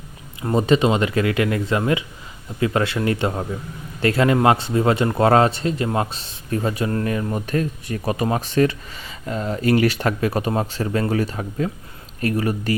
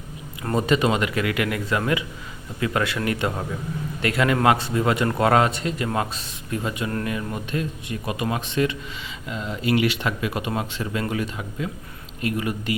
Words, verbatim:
মধ্যে তোমাদেরকে রিটেন এক্সামের প্রিপারেশন নিতে হবে। তো এখানে মার্কস বিভাজন করা আছে, যে মার্কস বিভাজনের মধ্যে যে কত মার্কসের ইংলিশ থাকবে, কত মার্কসের বেঙ্গলি থাকবে, এইগুলো দিয়ে